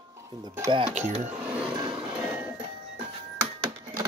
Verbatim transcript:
in the back here.